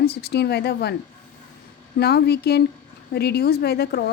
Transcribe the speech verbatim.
sixteen by the one. Now we can reduce by the cross